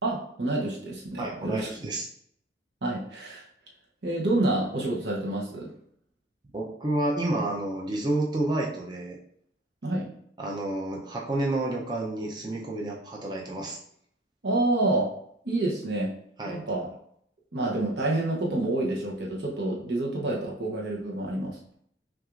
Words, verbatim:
あ、同い年ですね。はい、同い年です。はい。えーどんなお仕事されてます？僕は今、あの、リゾートバイトで、はい。あの、箱根の旅館に住み込みで働いてます。ああ、いいですね。はい。なんか、まあでも大変なことも多いでしょうけど、ちょっとリゾートバイト憧れる部分あります。